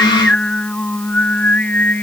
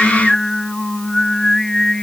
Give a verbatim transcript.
(no speech)